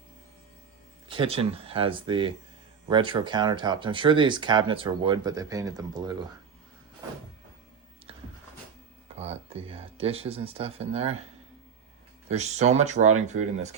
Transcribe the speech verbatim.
kitchen has the retro countertops. I'm sure these cabinets are wood, but they painted them blue. Got the uh, dishes and stuff in there. There's so much rotting food in this